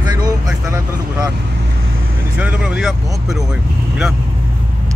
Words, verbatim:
Ahí está la entrada a su casa. Bendiciones, Dios me lo bendiga. No, pero güey, mira.